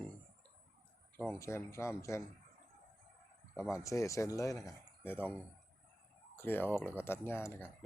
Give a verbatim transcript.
สองเส้นสามเส้นประมาณเส้นเส้นเลยนะครับเดี๋ยวต้องเคลียร์ออกแล้วก็ตัดหญ้านะครับ